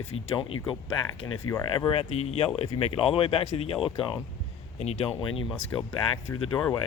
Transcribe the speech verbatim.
If you don't, you go back. And if you are ever at the yellow, if you make it all the way back to the yellow cone and you don't win, you must go back through the doorway.